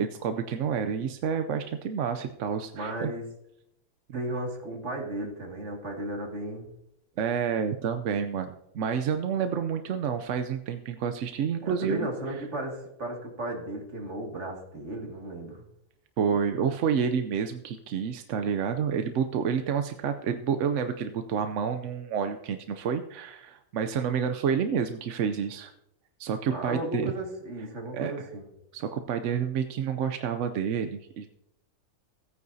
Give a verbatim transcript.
Ele descobre que não era. E isso é bastante massa e tal. Mas tem umas com o pai dele também, né? O pai dele era bem. É, também, mano. Mas eu não lembro muito, não. Faz um tempinho que eu assisti. Eu também não, Inclusive, só que parece, parece que o pai dele queimou o braço dele, não lembro. foi. Ou foi ele mesmo que quis, tá ligado? Ele botou. Ele tem uma cicatriz. ele bo- Eu lembro que ele botou a mão num óleo quente, não foi? Mas se eu não me engano, foi ele mesmo que fez isso. Só que o Ah, pai alguma coisa dele. assim, isso, alguma coisa É, assim. só que o pai dele meio que não gostava dele.